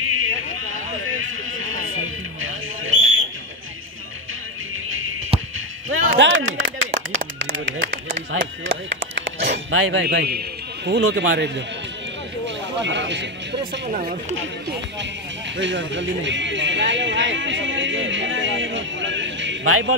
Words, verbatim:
भाई भाई भाई कूल होके मारे एकदम भाई बॉल